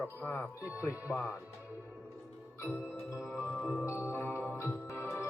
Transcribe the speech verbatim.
สภาพที่ผลิบาน